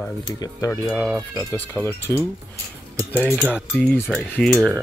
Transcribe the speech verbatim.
We did get thirty off. Got this color too, but they got these right here.